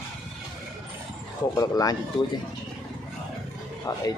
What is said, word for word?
hộp được lá chỉ tôi chứ. Ở đây